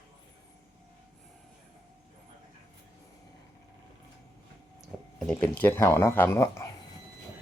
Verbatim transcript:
อันนี้เป็นเจ็ดเห่าเนาะครับเนาะ